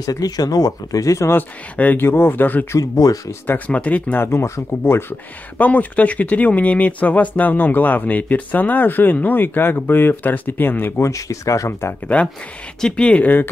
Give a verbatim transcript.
отличия, ну вот, то есть здесь у нас э, героев даже чуть больше, если так смотреть на одну машинку больше. По мультику точка три у меня имеется в основном главные персонажи, ну и как бы второстепенные гонщики, скажем так, да. Теперь, э,